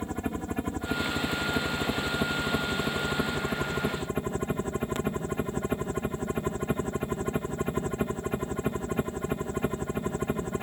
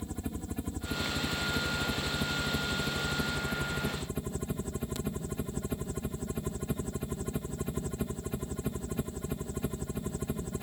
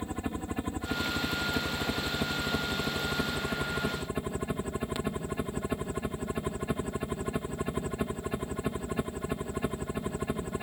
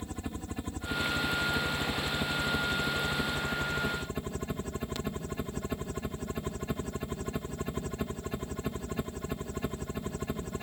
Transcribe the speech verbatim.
(no speech)